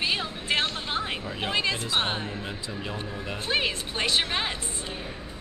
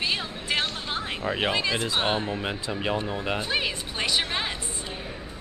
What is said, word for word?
field down the line. Alright, y'all, it is all momentum. Y'all know that. Please place your bets.